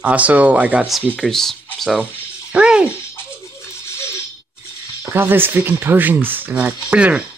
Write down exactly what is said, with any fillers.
Also, I got speakers, so hooray! Look at all those freaking potions. They're like